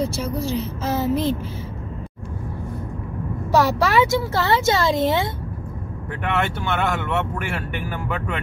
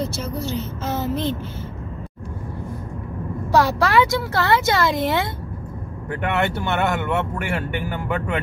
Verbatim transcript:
अच्छा गुजरे, आमीन। पापा आज हम कहाँ जा रहे हैं? बेटा आज तुम्हारा हलवा पूरी हंटिंग नंबर ट्वेंटी